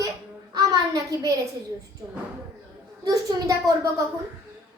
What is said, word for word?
আমার নাকি বেড়েছে দুষ্টুমি। দুষ্টুমিটা করবো কখন?